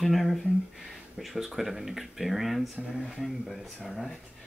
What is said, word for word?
and everything, which was quite of an experience and everything, but it's alright.